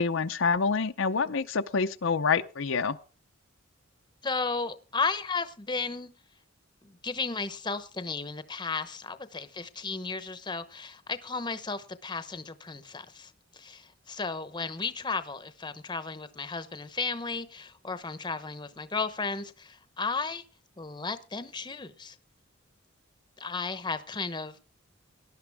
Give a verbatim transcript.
when traveling, and what makes a place feel right for you? So I have been giving myself the name in the past, I would say fifteen years or so. I call myself the passenger princess. So when we travel, if I'm traveling with my husband and family, or if I'm traveling with my girlfriends, I let them choose. I have kind of